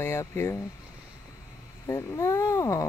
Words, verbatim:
Way up here, but no.